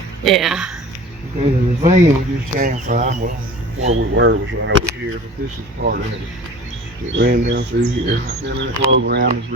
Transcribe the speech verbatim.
Yeah. Okay, the van we just came from, well, where we were was right over here, but this is part of it. It ran down through here, and then it flowed around.